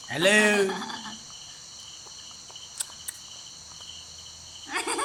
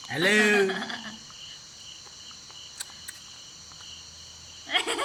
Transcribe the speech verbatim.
Hello.